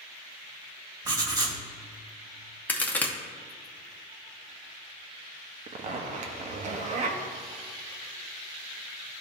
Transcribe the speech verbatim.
(no speech)